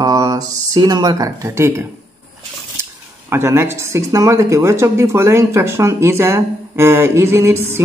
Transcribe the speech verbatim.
सी number correct है, ठीक है। अच्छा नेक्स्ट सिक्स नंबर देखिए, which of the following fraction is is in its